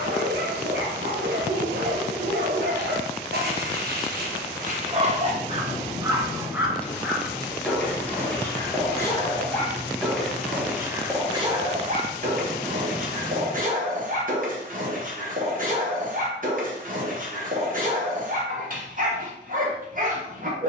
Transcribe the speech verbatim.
(no speech)